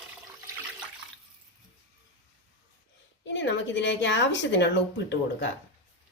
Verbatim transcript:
ഇനി നമുക്കിതിലേക്ക് ആവശ്യത്തിനുള്ള ഉപ്പിട്ട് കൊടുക്കാം.